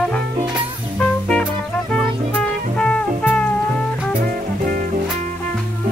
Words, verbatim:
(no speech)